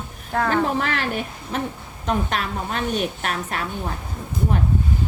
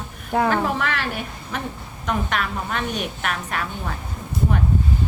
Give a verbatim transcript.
มันบ่มาเลยมันต้องตามประมาณเลขตามสามงวดงวด